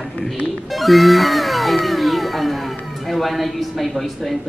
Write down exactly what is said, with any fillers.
to me. Mm-hmm. um, I believe uh, I wanna use my voice to